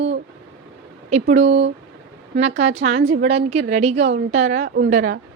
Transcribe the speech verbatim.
ఇప్పుడు నాకు ఆ ఛాన్స్ ఇవ్వడానికి రెడీగా ఉంటారా ఉండరా?